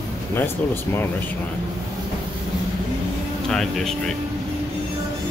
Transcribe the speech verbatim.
Nice little small restaurant. Thai district.